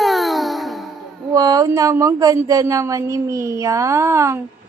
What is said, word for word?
Wow naman, ganda naman ni Miyang.